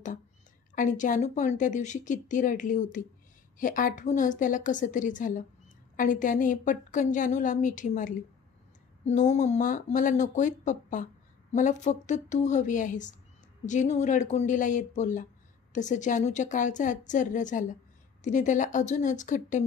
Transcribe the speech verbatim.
होता आणि जानू पण त्या दिवशी किती रडली होती हे आठवूनच त्याला कसं तरी झालं आणि त्याने पटकन जानूला मिठी मारली. नो मम्मा, मला नको आहेत पप्पा, मला फक्त तू हवी आहेस, जिनू रडकुंडीला येत बोलला. तसं जानूच्या काळजात चर्र झालं. तिने त्याला अजूनच घट्ट